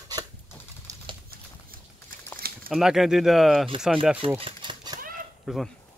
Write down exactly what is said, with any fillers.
I'm not gonna do the the sudden death rule. Which one?